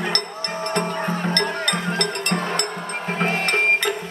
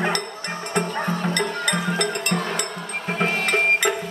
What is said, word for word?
(no speech)